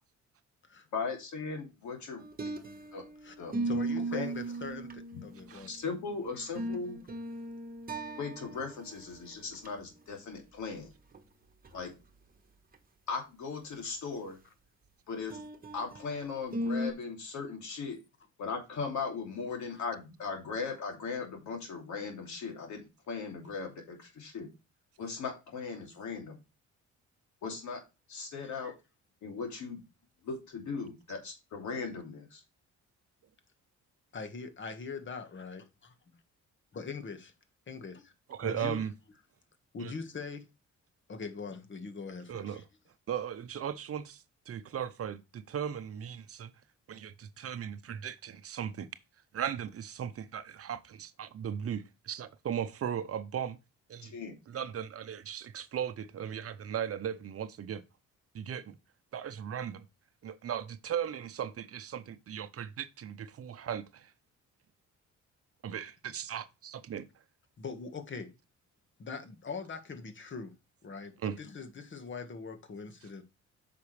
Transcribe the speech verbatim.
By saying what you're uh, the So are you saying correct that certain th- okay, go ahead. simple a simple way to references is it's just it's not as definite plan. Like I could go to the store, but if I plan on grabbing certain shit, but I come out with more than I I grabbed, I grabbed a bunch of random shit. I didn't plan to grab the extra shit. What's not planned is random. What's not set out in what you look to do, that's the randomness. I hear I hear that, right? But English, English. Okay. Would you Um. would mm, you say okay, go on. You go ahead uh, first. no, no. I ju- I just want to clarify. Determine means uh, when you're determining, predicting something. Random is something that it happens out of the blue. It's like someone threw a bomb in Yeah. London and it just exploded, and we had the nine eleven once again. You get me? That is random. N- Now, determining something is something that you're predicting beforehand of it. It's not happening. But w- okay, that all that can be true, right? But Mm. this is this is why the word coincidence